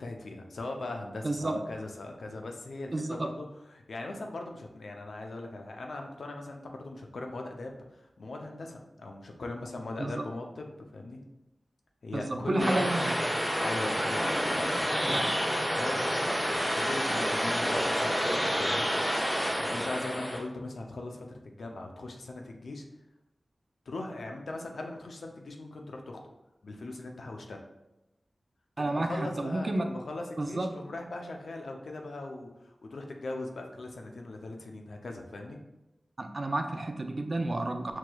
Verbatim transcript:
تاهت فيها، سواء بقى هندسه سواء بالظبط. كذا سواء كذا، بس هي الفكره بالظبط. برضو. يعني مثلا برضو مش هت- يعني انا عايز اقول لك على حاجه، انا مقتنع مثلا انت برضو مش هتقارن مواد اداب بمواد هندسه، او مش هتقارن مثلا مواد اداب بالظبط. بمواد طب، فاهمني؟ هي بالظبط كل كل حاجه. ايوه بالظبط. يعني هو فكره ان ان انت مثلا تخش كليه، ان انت زي ما انت قلت مثلا هتخلص فتره الجامعه وتخش سنه الجيش، تروح يعني انت مثلا قبل ما تخش سنه الجيش ممكن تروح تخطب بالفلوس اللي انت حوشتها، انا تقوم معاك حق، مخلص طب بقى، ممكن تقوم ما مخلص الجيش، تقوم بالظبط. رايح بقى شغال او كده بقى و... وتروح تتجوز بقى في خلال سنتين ولا ثلاث سنين هكذا، فاهمني؟ انا أنا معاك في الحته دي جدا، وارجح